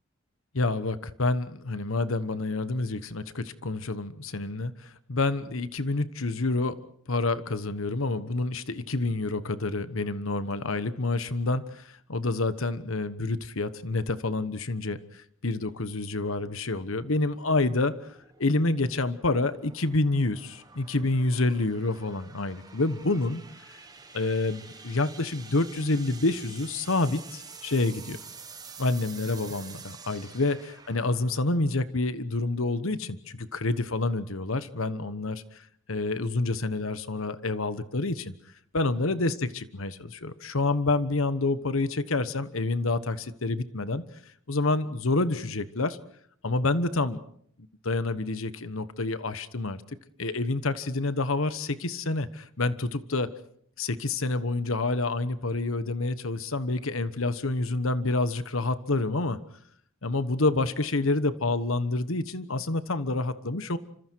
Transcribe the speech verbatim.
Ya, bak, ben, hani, madem bana yardım edeceksin, açık açık konuşalım seninle. Ben iki bin üç yüz euro para kazanıyorum ama bunun, işte, iki bin euro kadarı benim normal aylık maaşımdan. O da zaten, eee, brüt fiyat. Nete falan düşünce bin dokuz yüz civarı bir şey oluyor. Benim ayda elime geçen para iki bin yüz, iki bin yüz elli euro falan aylık ve bunun Eee, yaklaşık dört yüz elli beş yüzü sabit şeye gidiyor, annemlere, babamlara aylık ve, hani, azımsanamayacak bir durumda olduğu için çünkü kredi falan ödüyorlar. Ben onlar, eee, uzunca seneler sonra ev aldıkları için ben onlara destek çıkmaya çalışıyorum. Şu an ben bir anda o parayı çekersem evin daha taksitleri bitmeden o zaman zora düşecekler ama ben de tam dayanabilecek noktayı aştım artık. E, evin taksidine daha var sekiz sene. Ben tutup da sekiz sene boyunca hâlâ aynı parayı ödemeye çalışsam belki enflasyon yüzünden birazcık rahatlarım ama ama bu da başka şeyleri de pahalandırdığı için aslında tam da rahatlamış ol